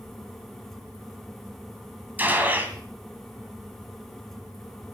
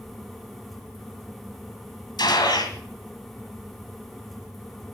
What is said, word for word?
(no speech)